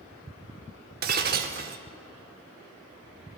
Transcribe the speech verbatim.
(no speech)